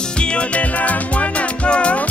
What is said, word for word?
Yolela mwanango